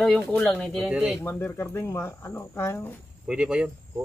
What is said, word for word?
Yung kulang na tinitiid. Commander Carding, ma ano kaya? Pwede pa yun.